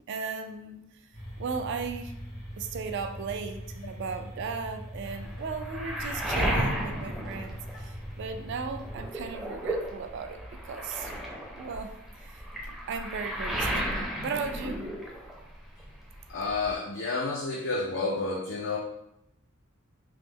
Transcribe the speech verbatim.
And well, I stayed up late about that, and well, we were just chilling with my friends. But now I'm kind of regretful about it because, well, I'm very, very sleepy. What about you? Uh, yeah, I'm asleep as well, but you know,